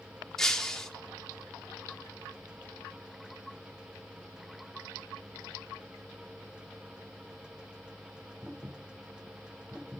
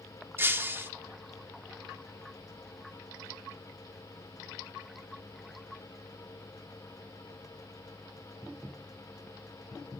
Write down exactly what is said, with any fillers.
(no speech)